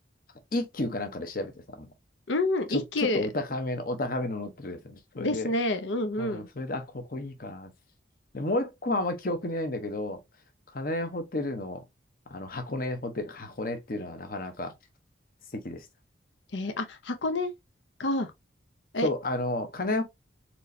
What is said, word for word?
一級かなんかで調べてさ、もうん、うちょ、一ちょっとお級高めの、お高めの乗ってるやつね。それですで、ね。うんううん、ん。それで、あ、ここいいか。で、もう一個はあんま記憶にないんだけど、金谷ホテルの、あの、箱根ホテル、箱根っていうのはなかなか素敵でした。えーあ、箱根か。え、そう、あの、金谷